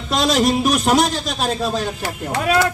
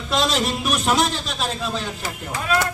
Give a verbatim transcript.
हिंदू समाजाचा कार्यक्रम आहे, लक्षात ठेवा.